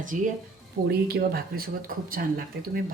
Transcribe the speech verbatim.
भाजी पोळी किंवा भाकरीसोबत खूप छान लागते. तुम्ही